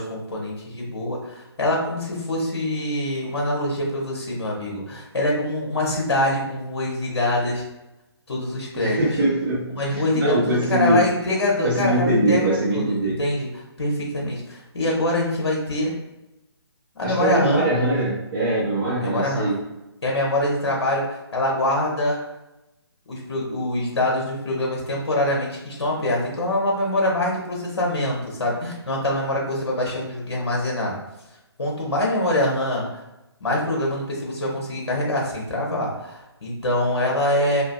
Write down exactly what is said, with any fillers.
componentes de boa. Ela é como se fosse uma analogia para você, meu amigo. Ela é como uma cidade com ruas ligadas, todos os prédios. Umas ruas Não, ligadas, tudo, cara, lá é conseguiu, entregador, conseguiu cara, ela entender, integra conseguiu tudo, entender. entende? Perfeitamente. E agora a gente vai ter a Acho que memória era memória RAM. RAM, é, memória RAM, Memória isso RAM. aí. Que é a memória de trabalho, ela guarda os, pro- os dados dos programas temporariamente que estão abertos. Então é uma memória mais de processamento, sabe? Não é aquela memória que você vai baixando e quer armazenar. Quanto mais memória RAM, mais programa no P C você vai conseguir carregar sem travar. Então ela é